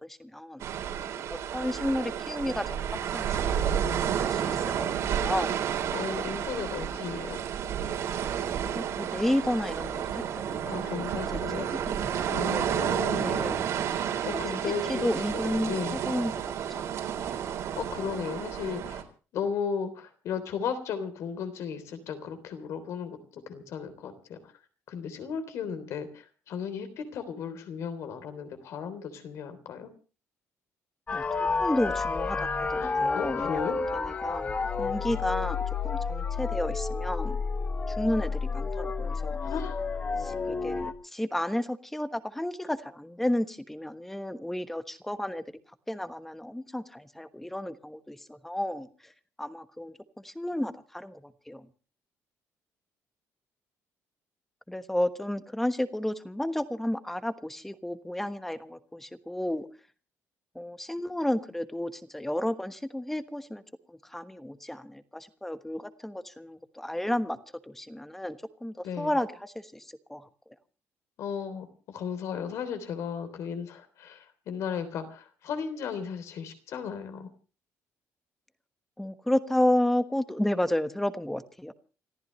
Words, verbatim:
바쁘시면 어떤 식물을 키우기가 적합한지 알 수 있을 어 거거든요. 그 네이버나 이런 데를 약간 검색해서 지피티도 은근 해 보는 게 나쁘지 않다. 어 그러네요. 사실 너무 이런 종합적인 궁금증이 있을 땐 그렇게 물어보는 것도 괜찮을 것 같아요. 근데 식물 키우는데 당연히 햇빛하고 물 중요한 건 알았는데 바람도 중요할까요? 네. 통풍도 중요하다고 어 하더라고요. 왜냐면 그래요? 얘네가 공기가 쪼끔 정체되어 있으면 죽는 애들이 많더라고요. 그래서 지 이게 집 안에서 키우다가 환기가 잘 안 되는 집이면은 오히려 죽어간 애들이 밖에 나가면은 엄청 잘 살고 이러는 경우도 있어서 아마 그건 쪼끔 식물마다 다른 것 같아요. 그래서 좀 그런 식으로 전반적으로 한번 알아보시고 모양이나 이런 걸 보시고 어 식물은 그래도 진짜 여러 번 시도해 보시면 쪼끔 감이 오지 않을까 싶어요. 물 같은 거 주는 것도 알람 맞춰 놓으시면은 쪼끔 더 네. 수월하게 하실 수 있을 것 같고요. 어 어 감사해요. 사실 제가 그 옛날 옛날에 그러니까 선인장이 사실 제일 쉽잖아요. 어 그렇다고도 네 맞아요. 들어본 것 같아요.